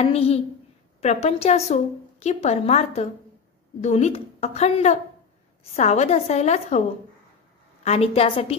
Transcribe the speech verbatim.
दोघांनीही प्रपंच असो की परमार्थ दोन्हीत अखंड सावध असायलाच हवं आणि त्यासाठी